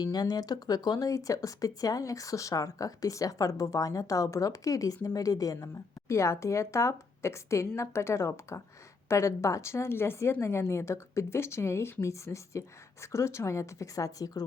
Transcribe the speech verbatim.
Носіння ниток виконується у спеціальних сушарках після фарбування та обробки різними рідинами. П'ятий етап – текстильна переробка. Передбачена для з'єднання ниток, підвищення їх міцності, скручування та фіксації крупу.